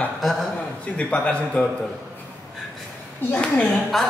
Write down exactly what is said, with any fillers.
Heeh. Sing dipakar sing dodol. Iya.